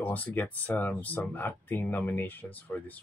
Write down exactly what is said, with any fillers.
also get some some acting nominations for this